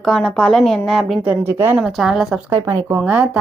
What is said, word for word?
கான பலன் என்ன அப்படின்னு தெரிஞ்சுக்க நம்ம சேனலை சப்ஸ்கிரைப் பண்ணிக்கோங்க.